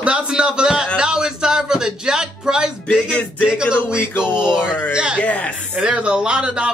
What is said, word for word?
That's enough of that. Yeah. Now it's time for the Jack Price Biggest Dick of the Week Award. Yes. yes. And there's a lot of nominations.